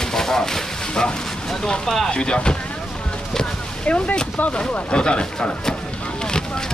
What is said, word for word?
包好啊！那怎么办？收掉。哎，我们被包走了。走，上来，上来。